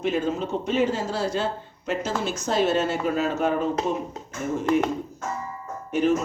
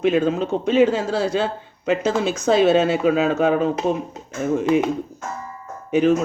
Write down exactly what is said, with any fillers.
ഉപ്പിലിടുന്നത്. നമ്മൾ ഉപ്പിലിടുന്നത് എന്തിനാണെന്ന് വെച്ചാൽ പെട്ടെന്ന് മിക്സായി വരാനൊക്കെ കൊണ്ടാണ്. കാരണം ഉപ്പും എരിവും